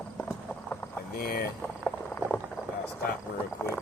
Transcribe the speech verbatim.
And then I'll stop real quick.